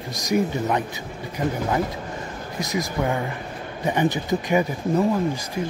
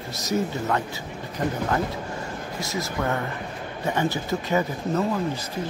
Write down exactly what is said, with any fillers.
You see the light, the candle light. This is where the angel took care that no one will steal